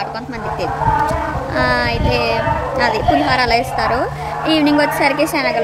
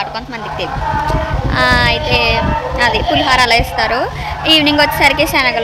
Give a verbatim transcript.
కొంతమందికి అయితే అది పులిహోర అలా ఇస్తారు. ఈవినింగ్ వచ్చేసరికి శనగలు